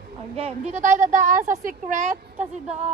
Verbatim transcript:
Okay, dito tayo dadaan sa secret kasi doon